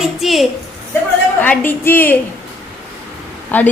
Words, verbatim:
അടിച്ച് അടിച്ച് അടി